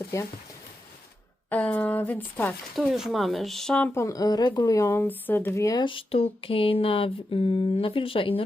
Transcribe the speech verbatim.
sypie. E, więc tak, tu już mamy szampon regulujący, dwie sztuki, na, nawilża i